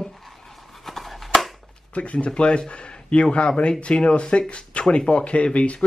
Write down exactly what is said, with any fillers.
Clicks into place. You have an eighteen oh six twenty-four K V screen.